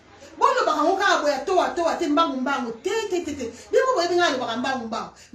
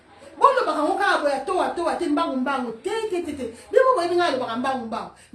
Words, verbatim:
Bon, le baron, quand on a tout, à tout, à tout, à tout, à tout, à tout, à tout, à tout, à tout,